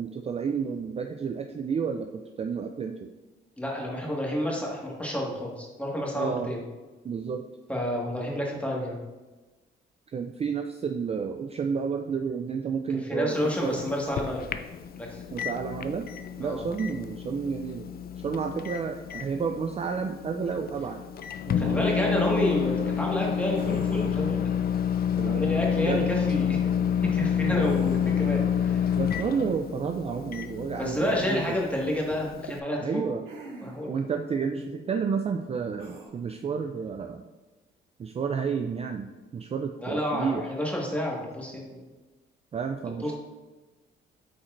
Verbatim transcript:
انتوا طالعين من باكج الاكل دي ولا كنتوا بتعملوا اكل انتوا؟ لا لما احنا كنا رايحين مرسى احنا ما كناش شرم خالص، كنا رحنا مرسى علم اه مرتين، بالظبط. فكنا رايحين بالاكل بتاعنا يعني. كان في نفس الاوبشن بقى برضه ان انت كان ممكن في نفس تروح الاوبشن بس مرسى علم اغلى الاكل. مرسى علم اغلى؟ لا اه شرم شرم يعني شرم على فكره هيبقى مرسى علم اغلى وابعد. خلي بالك يعني انا امي كانت عامله اكل يعني في في الفندق، كنا عاملين اكل يعني يكفي يكفينا ويكفي كمان. بس برضه فرضها عمر وجع بس بقى شايل حاجه متلجه بقى خايف عليها تفك ايوه. معقول. وانت بت... مش بتتكلم مثلا في في مشوار مشوار هين يعني مشوار لا لا كبير، حداشر ساعه بص يعني فاهم؟ فمش بتطوف